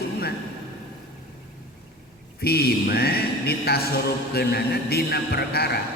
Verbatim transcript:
fima ditasorupkeunana dina perkara